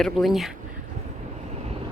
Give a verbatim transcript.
Зерблення.